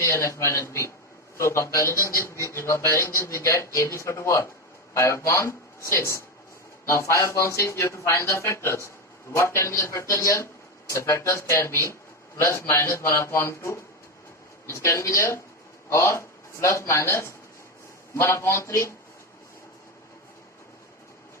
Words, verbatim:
A N S minus B. So comparison this, comparing this, we get A B equal to what? five upon six. Now five upon six, you have to find the factors. What can be the factor here? The factors can be plus minus one upon two. This can be there, or plus minus one upon three.